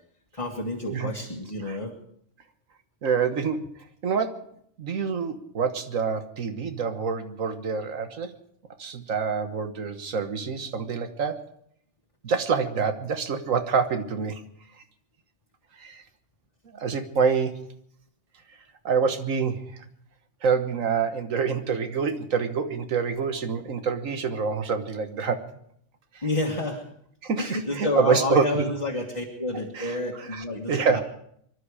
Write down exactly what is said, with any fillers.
confidential questions, you know. Uh, then, you know what? Do you watch the T V, the board border, what's it? What's the border services, something like that? Just like that, just like what happened to me. As if my I was being held in a in their interrego, interrego, interrogation interrogation room or something like that. Yeah. Just go I all, was all you have is told, just like a table and a chair, and like just like yeah,